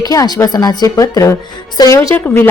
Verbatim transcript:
लेखी आश्वासनाचे पत्र संयोजक विला